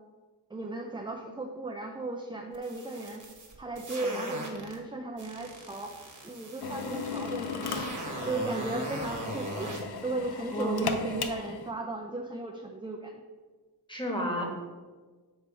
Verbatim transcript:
你们捡到石头布，然后选出来一个人，他来追，然后你们剩下的人来逃，你就算是逃就行了，就感觉非常刺激。如果你很久没有被那个人抓到，你就很有成就感。是吗？